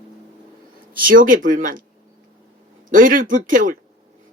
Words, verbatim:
지옥의 불만, 너희를 불태울